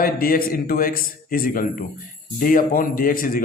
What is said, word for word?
dx into x is equal to d upon dx is equal